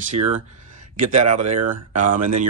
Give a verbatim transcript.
here, get that out of there, um, and then you're